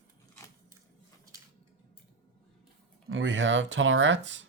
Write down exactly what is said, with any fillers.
We have tunnel rats.